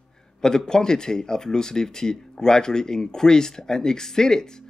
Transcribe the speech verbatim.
but the quantity of loose-leaf tea gradually increased and exceeded